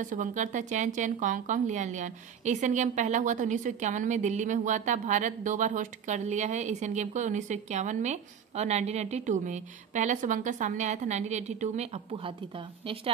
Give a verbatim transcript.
शुभंकर था, चैन चैन, Kong Kong, लियन लियन। Asian game पहला हुआ था उन्नीस सौ इक्यावन में, दिल्ली में हुआ था। भारत दो बार होस्ट कर लिया है एशियन गेम को, उन्नीस सौ इक्यावन में और नाइनटीन एटी टू में। पहला शुभंकर सामने आया था नाइनटीन एटी टू में, अप्पू हाथी था। नेक्स्ट